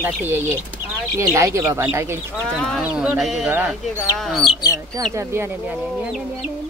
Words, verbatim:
같아 얘 얘. 얘 날개 봐봐 날개 크잖아. 어, 날개가. 날개가. 어, 야, 자, 자 미안해 미안해 미안해 미안해.